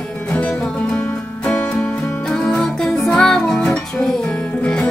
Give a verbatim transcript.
(no speech)